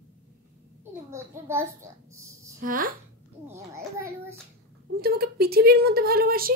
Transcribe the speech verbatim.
হ্যাঁ, আমি তোমাকে পৃথিবীর মধ্যে ভালোবাসি।